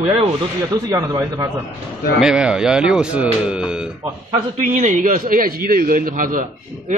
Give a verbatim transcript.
幺幺五都是都是一样的是吧 ？N Z Pass。没有没有，幺幺六是。哦，它是对应的一个是 A I G D 的有个 N Z Pass。